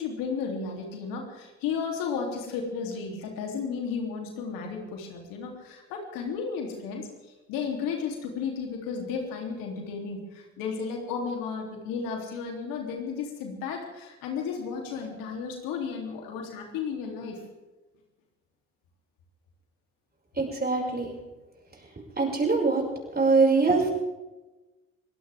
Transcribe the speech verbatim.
You bring a reality, you know. He also watches fitness reels. That doesn't mean he wants to manage push-ups, you know. But convenience, friends, they encourage your stupidity because they find it entertaining. They'll say like, "Oh my God, he loves you," and you know, then they just sit back and they just watch your entire story and wha- what's happening in your life. Exactly. And you know what? A real